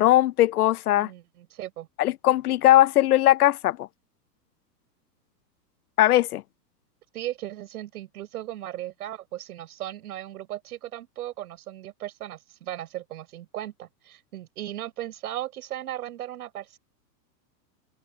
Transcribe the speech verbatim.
rompe cosas. Mm, sí, po. Igual es complicado hacerlo en la casa, po, a veces. Sí, es que se siente incluso como arriesgado, pues si no son, no es un grupo chico tampoco, no son diez personas, van a ser como cincuenta. Y y no han pensado quizás en arrendar una parcela.